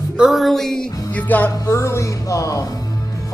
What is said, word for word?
early, you've got early um,